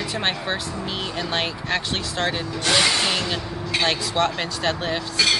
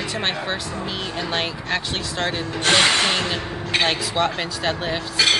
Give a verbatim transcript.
To my first meet and like actually started lifting like squat, bench, deadlifts.